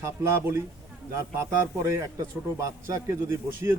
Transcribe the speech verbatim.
শাপলা বলি, যার পাতার পরে একটা ছোট বাচ্চাকে যদি বসিয়ে